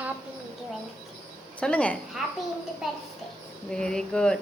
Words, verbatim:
Happy doing. சொல்லுங்க. Happy Independence Day. Very good.